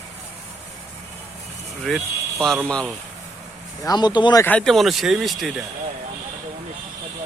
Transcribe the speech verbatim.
Red পারমাল আমও তো মনে হয় খাইতে মনে সেই মিষ্টি এটা।